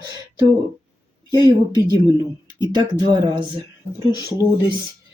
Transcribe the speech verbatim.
то я його підімну. І так два рази. Пройшло десь